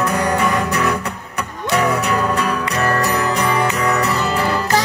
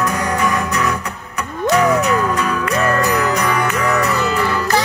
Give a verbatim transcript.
(no speech)